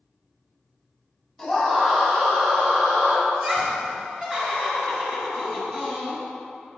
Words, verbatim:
(no speech)